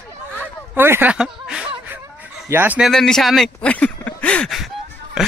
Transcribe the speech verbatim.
यास ने तो निशान नहीं